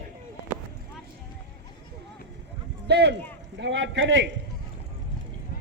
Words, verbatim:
दोन धावात खाली